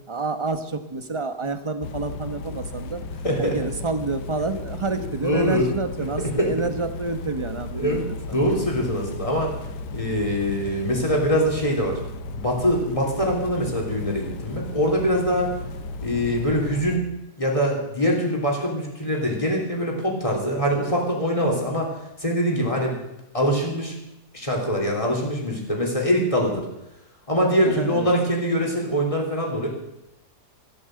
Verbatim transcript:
A- az çok mesela ayaklarını falan tam yapamasan da yani gene sallıyor falan hareket ediyor, doğru, enerjini atıyorsun. Aslında enerji atma yöntemi yani. Evet, doğru söylüyorsun aslında ama e, mesela biraz da şey de var. Batı, batı tarafında da mesela düğünlere gittim ben. Orada biraz daha e, böyle hüzün ya da diğer türlü başka müzik türleri değil. Genellikle böyle pop tarzı, hani ufaktan oynaması ama senin dediğin gibi hani alışılmış şarkılar yani alışılmış müzikler. Mesela Erik Dalı'dır. Ama diğer türlü onların kendi yöresel oyunları falan da oluyor.